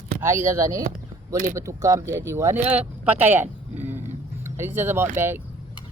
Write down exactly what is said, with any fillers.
Hari Zaza ni boleh bertukar menjadi warna pakaian. Hmm. Hari Zaza bawa beg